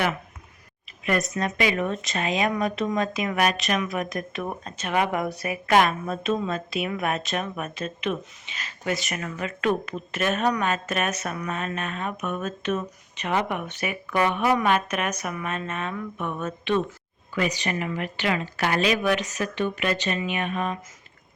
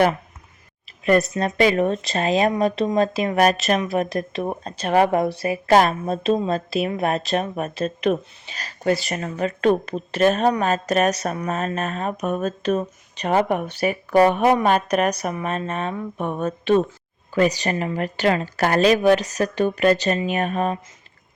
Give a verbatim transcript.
પ્રશ્ન પહેલો, છાયા મધુમતીમ વાચમ વદતુ. જવાબ આવશે કા, મધુમતીમ વાચમ વદતુ. ક્વેશ્ચન નંબર ટુ, પુત્રઃ માત્રા સમાનાઃ ભવતુ. જવાબ આવશે કઃ માત્રા સમાનામ ભવતુ. ક્વેશ્ચન નંબર ત્રણ, કાલે વર્ષતુ પ્રજન્યઃ.